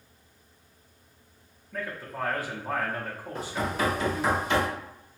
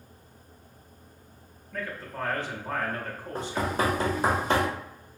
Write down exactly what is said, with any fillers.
Make up the fires and buy another course.